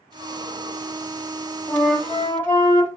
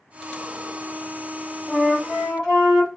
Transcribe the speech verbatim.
(no speech)